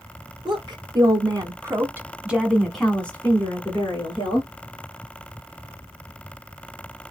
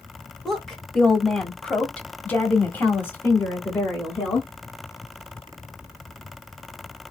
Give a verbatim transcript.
"Look," the old man croaked, jabbing a calloused finger at the burial hill.